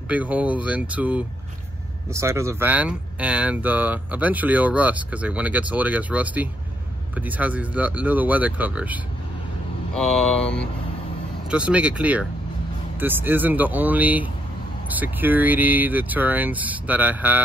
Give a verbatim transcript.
big holes into the side of the van, and uh, eventually it'll rust because when it gets old it gets rusty. But these has these little weather covers. Um, just to make it clear, this isn't the only security deterrence that I have